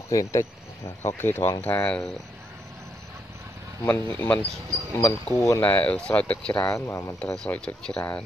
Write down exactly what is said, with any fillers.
kê tích khó kê thoáng tha mình mình mình cua là ở soiទឹកtrán mà mình ta soiទឹកtrán